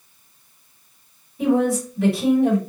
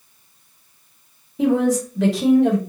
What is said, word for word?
He was the king of